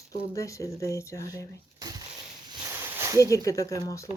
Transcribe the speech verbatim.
сто десять, здається, гривень. Є тільки таке масло.